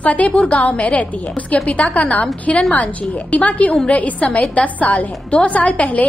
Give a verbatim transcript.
फतेहपुर गांव में रहती है। उसके पिता का नाम किरण मांझी है। सीमा की उम्र इस समय दस साल है। दो साल पहले